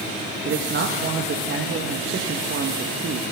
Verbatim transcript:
It is not one of the gentle and chicken forms of heat.